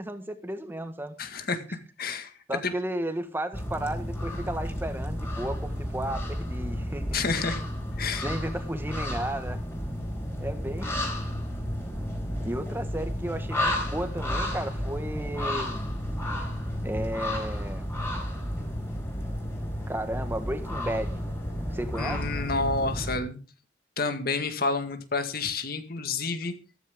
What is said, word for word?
de ser preso mesmo, sabe? Só que ele, ele faz as paradas e depois fica lá esperando de boa, como tipo, ah, perdi. Nem tenta fugir nem nada. É bem... E outra série que eu achei muito boa também, cara, foi... É... Caramba, Breaking Bad. Você conhece? Nossa, também me falam muito pra assistir, inclusive